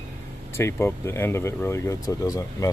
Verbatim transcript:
tape up the end of it really good so it doesn't mess